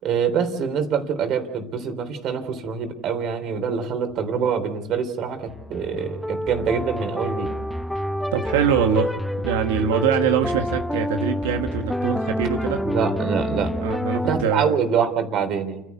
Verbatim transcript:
آه، بس الناس بقى بتبقى جايه بتتبسط، مفيش تنافس رهيب قوي يعني، وده اللي خلى التجربه بالنسبه لي الصراحه كانت آه، كانت جامده جدا من اول جيم. طب حلو والله. يعني الموضوع يعني لو مش محتاج تدريب جامد وإنك تكون خبير وكده. لا لا لا، آه، أنا انت كنت هتتعود لوحدك بعدين يعني.